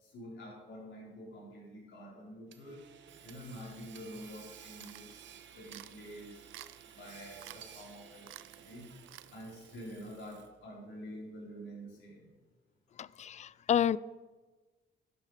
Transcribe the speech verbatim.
soon alcohol might go completely carbon neutral, you know, marking the role of engine replaced by the form of electricity, and still, you know, that urban living will remain the same. And